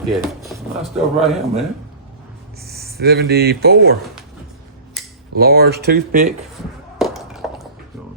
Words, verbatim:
Yeah, my stuff right here, man. seventy-four. Large toothpick.